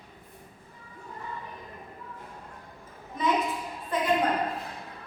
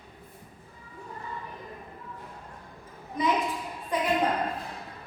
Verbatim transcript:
Next, second one.